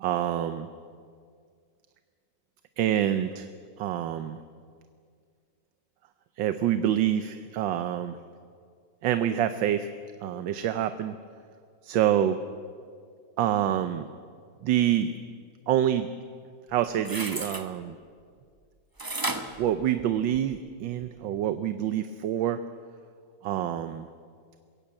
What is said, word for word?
Um, and um, if we believe um, and we have faith, um, it should happen. So um, the only, I would say the um, what we believe in or what we believe for um,